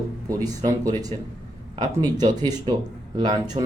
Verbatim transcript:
পরিশ্রম করেছেন, আপনি যথেষ্ট লাঞ্ছনা